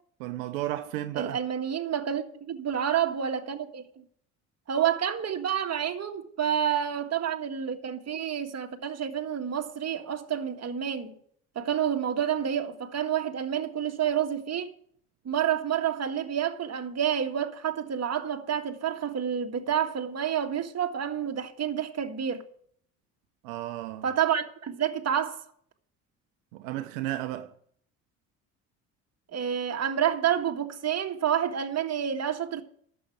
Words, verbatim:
فالموضوع راح فين بقى؟ الألمانيين ما كانوش بيحبوا العرب ولا كانوا بيحبوا. هو كمل بقى معاهم، فطبعا ال... كان في س- فكانوا شايفين ان المصري اشطر من الماني، فكانوا الموضوع ده مضايقه، فكان واحد الماني كل شويه يرازي فيه. مره في مره وخليه بياكل، قام جاي واك حاطط العظمه بتاعه الفرخه في البتاع في الميه وبيشرب، قام ضاحكين ضحكه كبيره. اه. فطبعا احمد زكي اتعصب. وقامت خناقة بقى. إيه، قام راح ضربه بوكسين، فواحد الماني لقاه شاطر